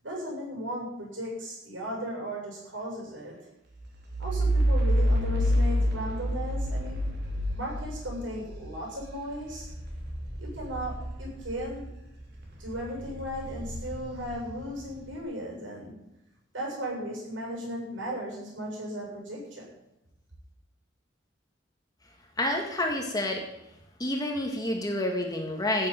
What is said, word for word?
Doesn't mean one predicts the other or just causes it. Also, people really underestimate randomness. I mean, markets contain lots of noise. You cannot, you can do everything right and still have losing periods, and that's why risk management matters as much as a prediction. I like how you said, even if you do everything right,